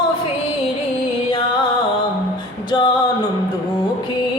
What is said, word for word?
ফিরিয়া জনম দুঃখী